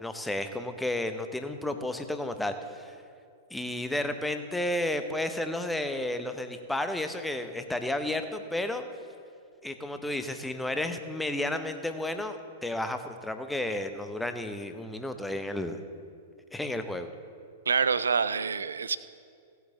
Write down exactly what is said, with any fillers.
No sé, es como que no tiene un propósito como tal. Y de repente puede ser los de los de disparo y eso que estaría abierto, pero eh, como tú dices, si no eres medianamente bueno, te vas a frustrar porque no dura ni un minuto ahí en el, en el juego. Claro, o sea, eh, es